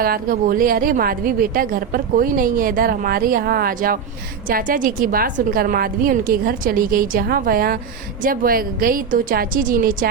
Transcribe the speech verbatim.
लगा कर बोले, अरे माधवी बेटा घर पर कोई नहीं है, इधर हमारे यहाँ आ जाओ। चाचा जी की बात सुनकर माधवी उनके घर चली गई। जहाँ वह जब वह गई तो चाची जी ने